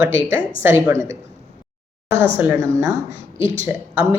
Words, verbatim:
Potato சரி பண்ணுது. சொல்லணும்னா இட் அம்மி